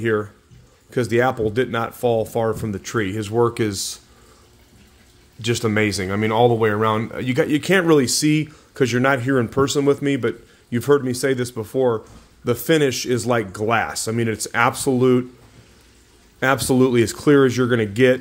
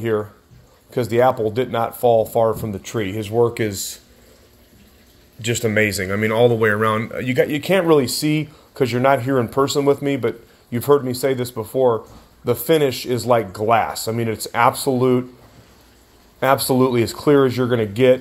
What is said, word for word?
here because the apple did not fall far from the tree. His work is just amazing. I mean, all the way around. You got you can't really see because you're not here in person with me, but you've heard me say this before. The finish is like glass. I mean, it's absolute, absolutely as clear as you're going to get.